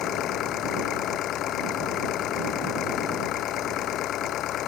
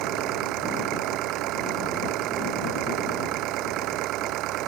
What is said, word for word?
(no speech)